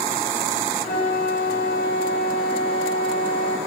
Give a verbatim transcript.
(no speech)